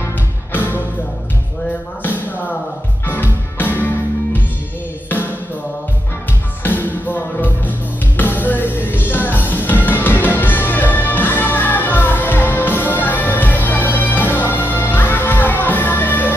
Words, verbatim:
数えました。いちにさんとよんごろくと数えていたら